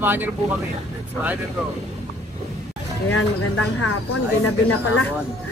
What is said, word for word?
Samahan niyo po kami. Samahan niyo po. Ayan, magandang hapon. Ginabi na pala.